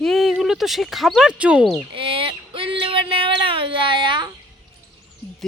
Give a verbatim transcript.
এইগুলো তো সেই খাবার চোখ।